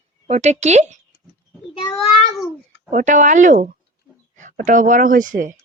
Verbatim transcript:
ওটা কি? ওটাও আলু। ওটাও আলু? ওটাও বড় হয়েছে।